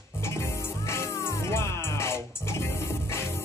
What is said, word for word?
Wow.